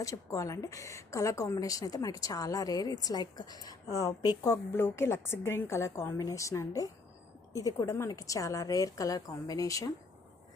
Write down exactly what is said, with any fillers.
చెప్పుకోవాలంటే colour combination అయితే మనకి చాలా రేర్. ఇట్స్ లైక్ పీకాక్ బ్లూకి లక్స్ గ్రీన్ కలర్ కాంబినేషన్ అండి. ఇది కూడా మనకి చాలా రేర్ కలర్ కాంబినేషన్.